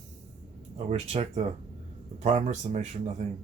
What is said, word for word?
I always check the, the primers to make sure nothing